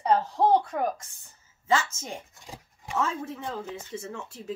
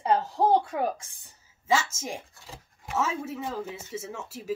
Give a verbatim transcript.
A Horcrux. That's it. I would have known this because I'm not too big